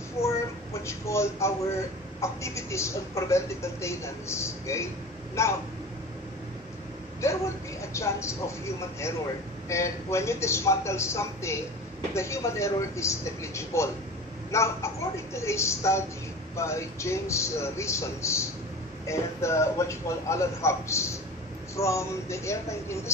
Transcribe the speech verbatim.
form what you call our activities on preventive maintenance. Okay? Now, there will be a chance of human error. And when you dismantle something, the human error is negligible. Now, according to a study by James uh, Reasons and uh, what you call Alan Hobbs from the airline industry,